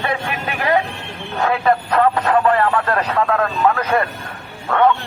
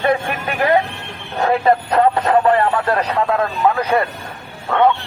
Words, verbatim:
syndicate সেটা সব সময় আমাদের সাধারণ মানুষের রক্ত